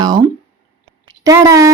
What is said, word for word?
Ta-da!